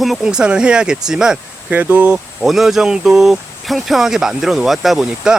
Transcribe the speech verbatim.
토목공사는 해야겠지만 그래도 어느 정도 평평하게 만들어 놓았다 보니까